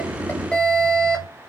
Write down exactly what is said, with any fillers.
(no speech)